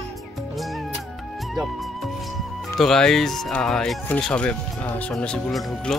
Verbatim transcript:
তো গাইজ এক্ষুনি সবে সন্ন্যাসীগুলো ঢুকলো।